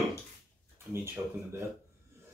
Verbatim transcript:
Me choking to death.